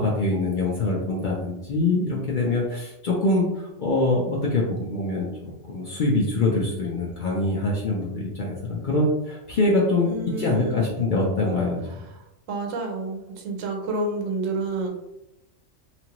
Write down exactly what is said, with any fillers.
되어 있는 영상을 본다든지 이렇게 되면 쪼끔 어 어떻게 보면 쪼끔 수입이 줄어들 수도 있는 강의하시는 분들 입장에서는 그런 피해가 좀 있지 않을까 음. 싶은데 어떤가요? 맞아요. 진짜 그런 분들은